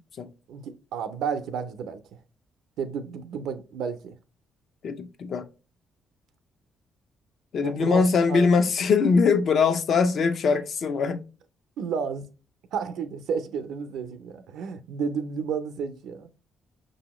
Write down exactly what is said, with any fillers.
Sen- Abi belki bence de belki. De, de, de- de- belki. Dedüblüman. Dedüblüman sen bilmezsin mi? Brawl Stars rap şarkısı var. Laz. Herkese seç gönlünü seçim ya. Dedim limanı seç ya.